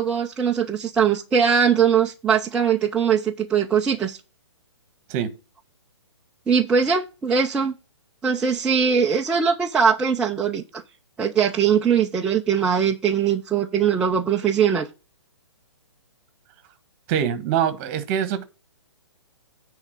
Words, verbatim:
que nosotros estamos quedándonos, básicamente como este tipo de cositas. Sí. Y pues ya, eso. Entonces sí, eso es lo que estaba pensando ahorita, pues ya que incluiste lo del tema de técnico, tecnólogo profesional. Sí, no, es que eso